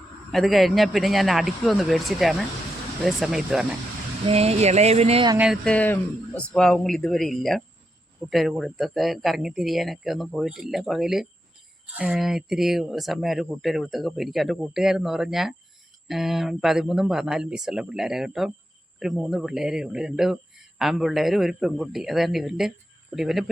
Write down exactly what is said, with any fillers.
അത് കഴിഞ്ഞാൽ പിന്നെ ഞാൻ അടിക്കുമെന്ന് പേടിച്ചിട്ടാണ് ഒരേ സമയത്ത് പറഞ്ഞത്. ഇനി ഇളയവിന് അങ്ങനത്തെ സ്വഭാവങ്ങൾ ഇതുവരെ ഇല്ല. കൂട്ടുകാർ കൊടുത്തൊക്കെ കറങ്ങിത്തിരിയാനൊക്കെ ഒന്നും പോയിട്ടില്ല. പകൽ ഇത്തിരി സമയം ഒരു കൂട്ടുകാർ കൊടുത്തൊക്കെ പോയിരിക്കും. എൻ്റെ കൂട്ടുകാരെന്ന് പറഞ്ഞാൽ പതിമൂന്നും പതിനാലും വയസ്സുള്ള പിള്ളേരാണ് കേട്ടോ. ഒരു മൂന്ന് പിള്ളേരേ ഉള്ളൂ, രണ്ട് ആൺപിള്ളേരും ഒരു പെൺകുട്ടി. അതാണ് ഇവൻ്റെ കുട്ടി. ഇവൻ്റെ